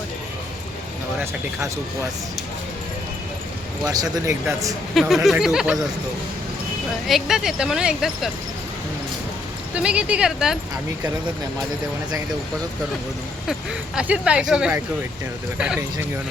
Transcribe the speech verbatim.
नवऱ्यासाठी खास उपवास, वर्षातून एकदाच नवऱ्यासाठी उपवास असतो. एकदाच येतं म्हणून एकदाच करतो. तुम्ही किती करतात? आम्ही करतच नाही. माझ्या देवाने सांगितलं उपवासच करून बोलू. अशीच बायको बायको भेटते, तुला काय टेन्शन घेऊ नको.